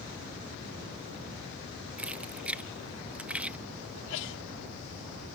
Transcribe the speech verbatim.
(no speech)